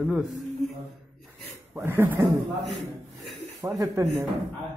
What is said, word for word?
Luz. What happened? What happened, man?